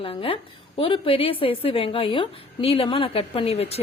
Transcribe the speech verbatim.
ஒரு பெரிய சைஸ் வெங்காயம் நீளமா நான் கட் பண்ணி வச்சு